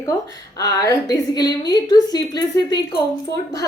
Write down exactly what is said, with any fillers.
আর basically আমি একটু স্লিপলেসেতেই comfort